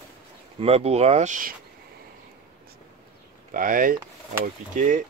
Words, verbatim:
ma bourrache, pareil, à repiquer.